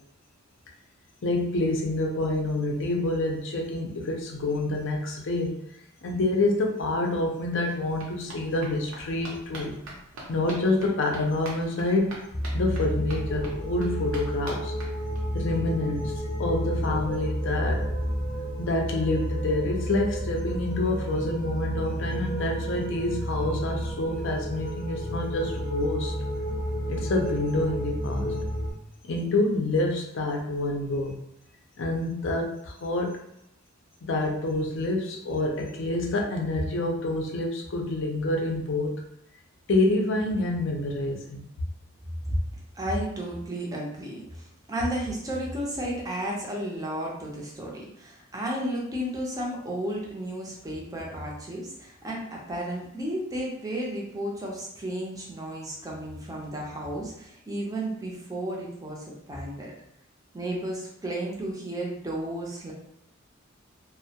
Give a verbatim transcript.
like placing a coin on the table and checking if it's grown the next day. And there is the part of me that want to see the history too, not just the paranormal side, the furniture, old photographs, remnants of the family that that lived there. It's like stepping into a frozen moment of time, and that's why these houses are so fascinating. It's not just ghost; it's a window in the past, into lives that one were, and the thought that those lives, or at least the energy of those lives, could linger in both terrifying and memorizing. I totally agree. And the historical side adds a lot to the story. I looked into some old newspaper archives, and apparently there were reports of strange noise coming from the house even before it was abandoned. Neighbors claimed to hear doors